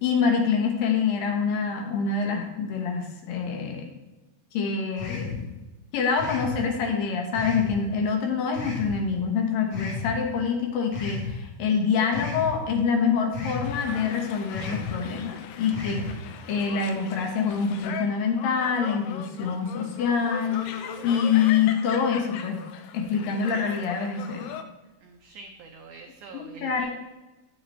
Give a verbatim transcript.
Y Marie Claire Stelling era una, una de las, de las eh, que, que daba a conocer esa idea, ¿sabes? De que el otro no es nuestro enemigo, es nuestro adversario político y que el diálogo es la mejor forma de resolver los problemas y que eh, la democracia juega un papel fundamental, la inclusión social y todo eso, pues, explicando la realidad de Venezuela. Sí, pero eso... Claro.